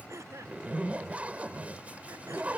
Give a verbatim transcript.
(no speech)